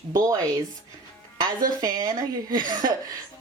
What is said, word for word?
boys, as a fan,